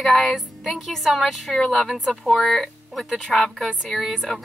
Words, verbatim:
Guys, thank you so much for your love and support with the Travco series over